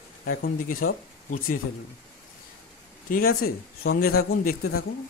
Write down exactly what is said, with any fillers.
এখন দিকে সব গুছিয়ে ফেলুন। ঠিক আছে, সঙ্গে থাকুন, দেখতে থাকুন।